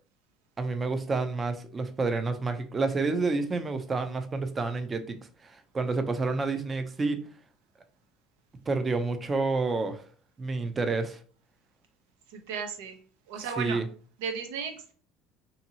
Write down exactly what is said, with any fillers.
A mí me gustaban más los Padrinos Mágicos. Las series de Disney me gustaban más cuando estaban en Jetix. Cuando se pasaron a Disney X D, perdió mucho mi interés. Se te hace. O sea, bueno, Sí. de Disney